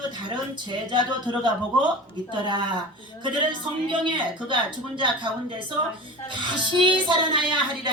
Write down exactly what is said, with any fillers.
다른 제자도 들어가 보고 있더라. 그들은 성경에 그가 죽은 자 가운데서 다시 살아나야 하리라